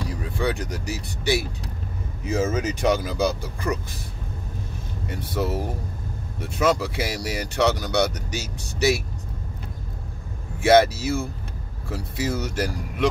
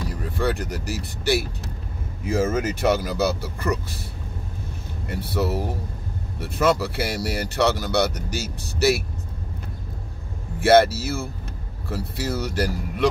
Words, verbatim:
you refer to the deep state, you're really talking about the crooks. And so the Trumper came in talking about the deep state, got you confused and looked